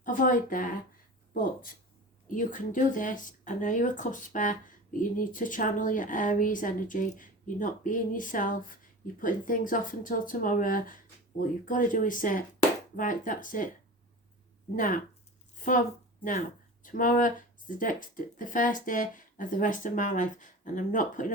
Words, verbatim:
avoid there, but you can do this. I know you're a cusper, but you need to channel your Aries energy. You're not being yourself. You're putting things off until tomorrow. What you've got to do is say, right, that's it. Now, from now, tomorrow is the next, the first day of the rest of my life, and I'm not putting